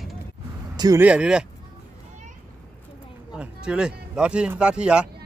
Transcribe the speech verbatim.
trừ đi à đi đây trừ đi đó thì ra thì à